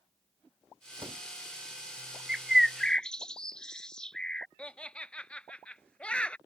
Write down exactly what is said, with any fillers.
(no speech)